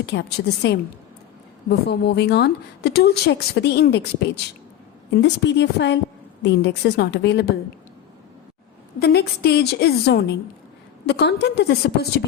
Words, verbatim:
capture the same. Before moving on, the tool checks for the index page. In this P D F file, the index is not available. The next stage is zoning. The content that is supposed to be